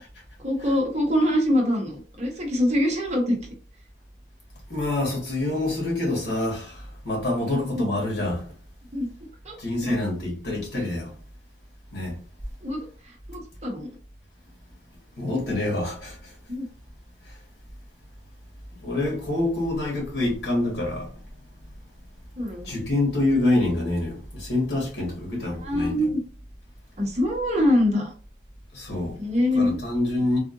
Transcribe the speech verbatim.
高校、高校の話まだあんの？あれさっき卒業しなかったっけ？まあ卒業もするけどさ、また戻ることもあるじゃん。人生なんて行ったり来たりだよ。ね。も、戻ったの？戻ってねえわ。俺高校大学が一貫だから、うん、受験という概念がねえのよ。センター試験とか受けたことないんだよ。あ、そうなんだ。そう、えー、だから単純に